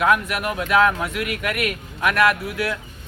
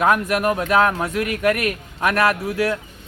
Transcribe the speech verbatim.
ગામજનો બધા મજૂરી કરી અને આ દૂધ